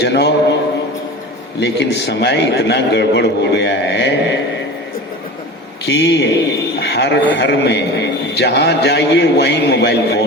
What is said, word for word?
जनों, लेकिन समय इतना गड़बड़ हो गया है कि हर घर में जहां जाइए वहीं मोबाइल फोन